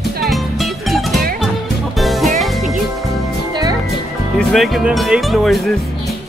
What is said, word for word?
He's making them ape noises.